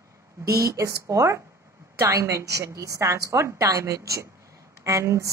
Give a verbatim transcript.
D is for dimension. D stands for dimension. And